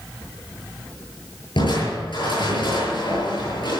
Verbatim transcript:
(no speech)